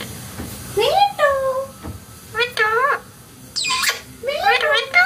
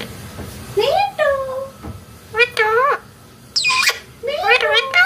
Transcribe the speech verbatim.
Mito. Mito. Mito.